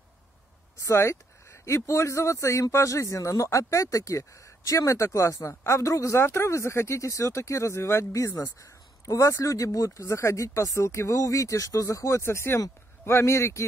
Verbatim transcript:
сайт и пользоваться им пожизненно. Но опять-таки, чем это классно? А вдруг завтра вы захотите все-таки развивать бизнес? У вас люди будут заходить по ссылке, вы увидите, что заходят совсем в Америке